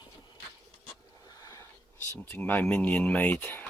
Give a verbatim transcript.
Something my minion made